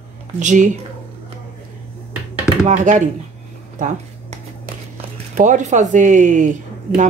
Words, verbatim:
de margarina, tá? Pode fazer na